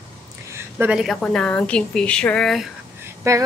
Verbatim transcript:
babalik ako ng Kingfisher. Pero